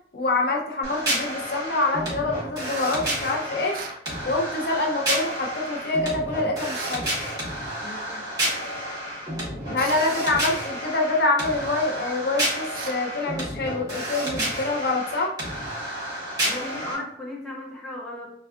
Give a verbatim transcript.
وعملت حمرت البيض بالسمنه وعملت لبن وحطيت بهارات ومش عارفه ايه، وقمت سلقه المكرونه وحطيتها فيها كده كل لقيتها مش يعني انا كده عملت كده كده عامل الوايت الوايت صوص طلع مش حلو، قلت له بالطريقه غلط صح؟ اه انت كنت عملتي حاجه غلط.